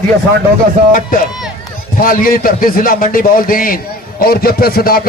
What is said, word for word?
front होगा साठ हाल यही धरती जिला मंडी बॉल दीन और जब पे सदाकत